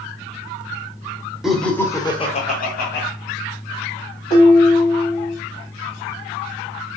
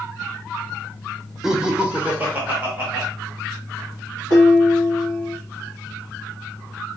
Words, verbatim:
(no speech)